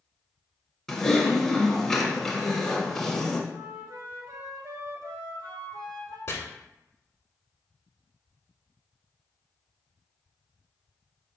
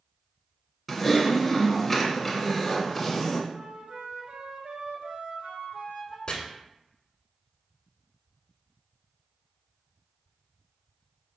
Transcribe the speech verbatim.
(no speech)